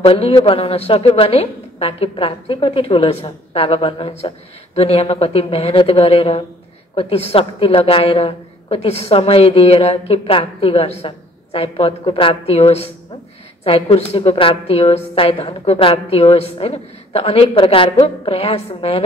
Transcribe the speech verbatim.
बलियो बनाउन सक्यो भने बाँकी प्राप्ति कति ठुलो छ। बाबा भन्नुहुन्छ दुनियाँमा कति मेहनत गरेर, कति शक्ति लगाएर, कति समय दिएर के प्राप्ति गर्छ, चाहे पदको प्राप्ति होस्, चाहे कुर्सीको प्राप्ति होस्, चाहे धनको प्राप्ति होस्, हैन त अनेक प्रकारको प्रयास मेहनत